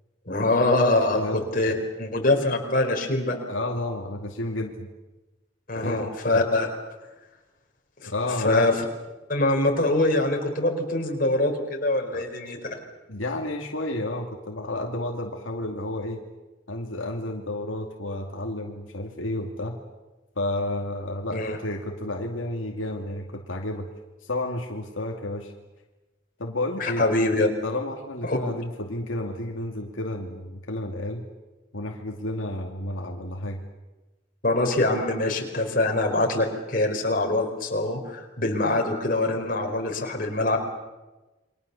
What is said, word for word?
اه كنت مدافع بقى غشيم بقى. اه طبعا انا غشيم جدا. اه ف ف اه ف ما ما هو يعني كنت برضه بتنزل دورات وكده ولا ايه دنيتك؟ يعني شوية اه كنت بح- على قد ما اقدر بحاول اللي هو ايه انزل انزل دورات واتعلم مش عارف ايه وبتاع. فلا كنت مم. كنت لعيب يعني جامد يعني كنت عاجبك. بس طبعا مش في مستواك يا باشا. طب بقول لك ايه، حبيبي يلا. طالما احنا الاتنين قاعدين فاضيين كده ما تيجي ننزل كده نكلم العيال ونحجز لنا ملعب ولا حاجة. خلاص يا عم ماشي اتفقنا، ابعت لك رسالة على الواتس اهو بالميعاد وكده، ورن على الراجل صاحب الملعب.